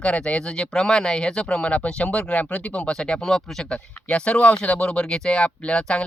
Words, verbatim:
करायचा, याचं जे प्रमाण आहे ह्याचं प्रमाण आपण शंभर ग्रॅम प्रतिपंपासाठी आपण वापरू शकतात. या सर्व औषधाबरोबर घ्यायचं आहे आपल्याला चांगल्या